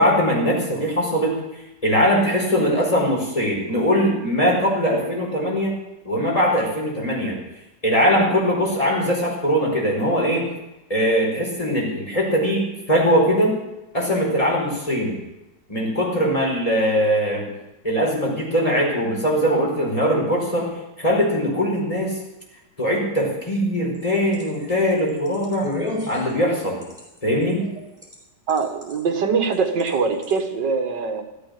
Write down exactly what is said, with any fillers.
بعد ما النكسة دي حصلت العالم تحسه إنه اتقسم نصين، نقول ما قبل ألفين وثمانية وما بعد ألفين وثمانية. العالم كله بص عامل زي ساعة كورونا كده، إن هو إيه آه تحس إن الحتة دي فجوة كده قسمت العالم نصين من كتر ما الأزمة دي طلعت، وبسبب زي ما قلت انهيار البورصة خلت إن كل الناس تعيد تفكير تاني وتالت ورابع عن اللي بيحصل. فاهمني؟ اه بنسميه حدث محوري. كيف آه